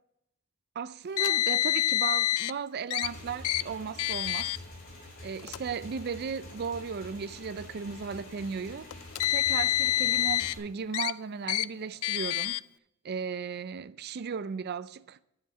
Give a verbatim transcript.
Aslında, eee, tabii ki bazı bazı elementler olmazsa olmaz. Eee, işte, biberi doğruyorum, yeşil ya da kırmızı halapenyoyu. Şeker, sirke, limon suyu gibi malzemelerle birleştiriyorum. Eee, pişiriyorum birazcık.